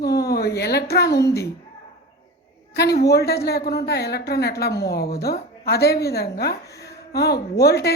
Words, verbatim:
electron ఉంది, కానీ voltage లేకుండా ఉంటే ఆ ఎలక్ట్రాన్ ఎట్లా మూవ్ అవ్వదో అదేవిధంగా వోల్టేజ్